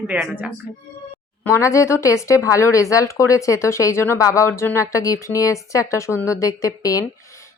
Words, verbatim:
বেরানো যাক। মনা যেহেতু টেস্টে ভালো রেজাল্ট করেছে তো সেই জন্য বাবা ওর জন্য একটা গিফট নিয়ে এসছে, একটা সুন্দর দেখতে পেন।